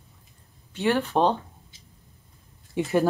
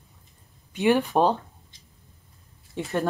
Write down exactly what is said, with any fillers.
beautiful. You could not